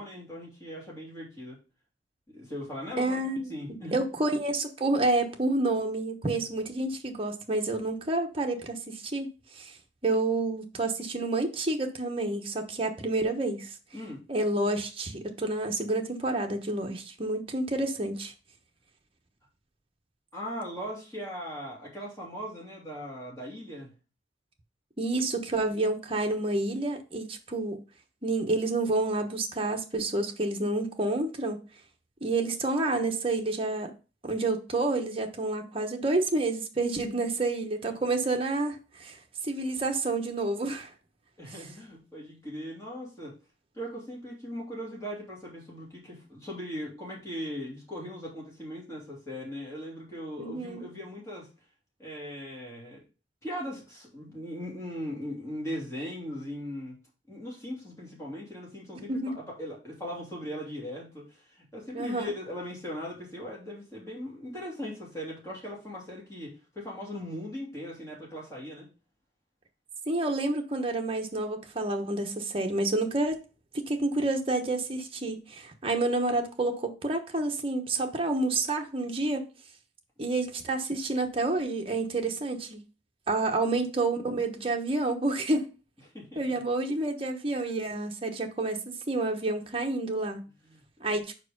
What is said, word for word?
Então a gente acha bem divertida. Você ouviu falar nela? Provavelmente sim. Eu conheço por, é, por nome, conheço muita gente que gosta, mas eu nunca parei pra assistir. Eu tô assistindo uma antiga também, só que é a primeira vez. Hum, É Lost. Eu tô na segunda temporada de Lost. Muito interessante. ah, Lost é a, aquela famosa, né, da, da ilha? Isso que o avião cai numa ilha e, tipo, nin- eles não vão lá buscar as pessoas porque eles não encontram. E eles estão lá nessa ilha já. Onde eu tô, eles já estão lá quase dois meses perdidos nessa ilha. Tá começando a civilização de novo. Pode crer. Nossa, pior que eu sempre tive uma curiosidade para saber sobre o que, que- sobre como é que discorriam os acontecimentos nessa série, né? Eu lembro que eu, eu, vi- eu Uhum. via muitas é, piadas em, em- em desenhos, em, nos Simpsons principalmente, né? Nos Simpsons sempre fa- ela- eles falavam sobre ela direto. Eu sempre via Aham. ela mencionada, eu pensei, ué, deve ser bem interessante essa série, né? Porque eu acho que ela foi uma série que foi famosa no mundo inteiro, assim, na época que ela saía, né? Sim, eu lembro quando eu era mais nova que falavam dessa série, mas eu nunca fiquei com curiosidade de assistir. Aí meu namorado colocou por acaso, assim, só pra almoçar um dia, e a gente tá assistindo até hoje. É interessante. A- aumentou o meu medo de avião, porque eu já morro de medo de avião, e a série já começa assim, o avião caindo lá. Aí, tipo,